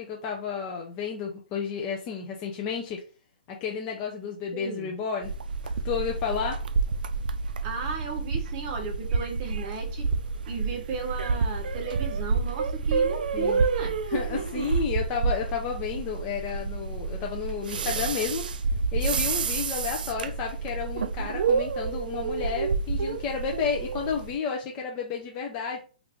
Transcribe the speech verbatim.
que eu tava vendo hoje, assim, recentemente, aquele negócio dos bebês hum. reborn. Tu ouviu falar? Ah, eu vi sim, olha, eu vi pela internet e vi pela televisão. Nossa, que loucura, né? Sim, eu tava, eu tava vendo, era no. Eu tava no, no Instagram mesmo, e eu vi um vídeo aleatório, sabe? Que era um cara comentando uma mulher fingindo que era bebê. E quando eu vi, eu achei que era bebê de verdade.